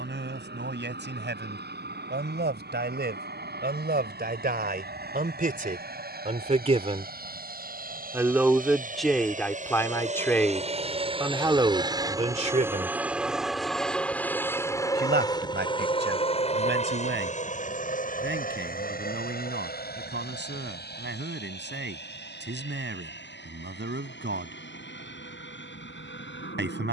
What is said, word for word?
On earth nor yet in heaven, unloved I live, unloved I die, unpitied, unforgiven. A loathed jade I ply my trade, unhallowed and unshriven. She laughed at my picture and went away. Then came with a knowing nod the connoisseur, and I heard him say, "'Tis Mary, the Mother of God."